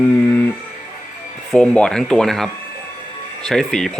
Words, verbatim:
โฟมบอร์ดทั้งตัวนะครับใช้สี